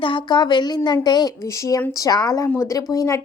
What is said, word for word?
దాకా వెళ్ళిందంటే విషయం చాలా ముదిరిపోయినట్టు.